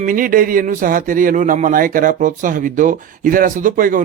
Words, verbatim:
mini ಡೈರಿಯನ್ನು ಸಹ ತೆರೆಯಲು ನಮ್ಮ ನಾಯಕರ ಪ್ರೋತ್ಸಾಹವಿದ್ದು ಇದರ ಸದುಪಯೋಗ